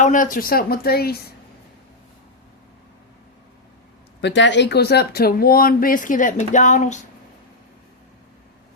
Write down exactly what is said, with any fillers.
donuts or something with these. But that equals up to one biscuit at McDonald's.